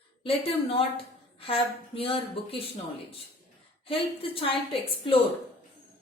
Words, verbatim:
Let him not have mere bookish knowledge. Help the child to explore.